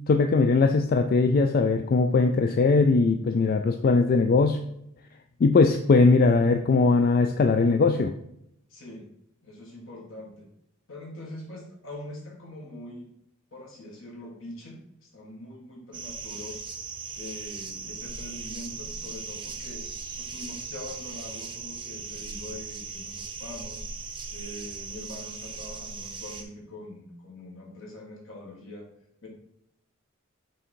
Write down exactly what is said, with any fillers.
Toca que miren las estrategias, saber cómo pueden crecer y pues mirar los planes de negocio. Y pues pueden mirar a ver cómo van a escalar el negocio. Sí, eso es importante. Pero entonces, pues, aún está como muy, por así decirlo, biche, está muy, muy prematuro eh, ese emprendimiento, sobre todo porque pues, tuvimos que abandonarlo por lo que te digo de que nos ocupamos. Eh, mi hermano está trabajando actualmente con, con una empresa de mercadología.